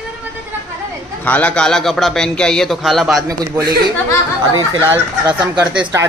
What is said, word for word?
खाला काला कपड़ा पहन के आई है तो खाला बाद में कुछ बोलेगी। अभी फिलहाल रस्म करते स्टार्ट।